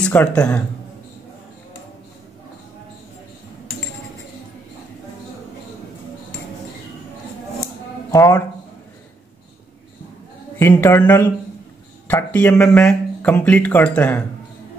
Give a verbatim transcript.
करते हैं। और इंटरनल थर्टी एम एम में कंप्लीट करते हैं।